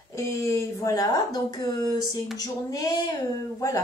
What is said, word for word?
Et voilà, donc euh, c'est une journée, euh, voilà.